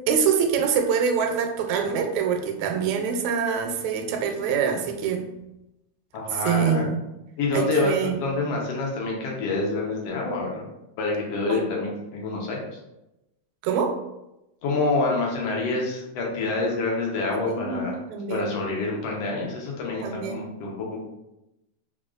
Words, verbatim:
Eso sí que no se puede guardar totalmente porque también esa se echa a perder, así que sí, Ajá. ¿Y hay dónde, va- que... dónde almacenas también cantidades grandes de agua, verdad? Para que te dure ¿Cómo? también algunos años. ¿Cómo? ¿Cómo almacenarías cantidades grandes de agua Sí, para, para también, sobrevivir un par de años? Eso también está como también. que un poco...